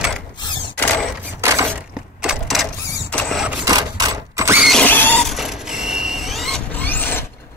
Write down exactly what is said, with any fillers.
(no speech)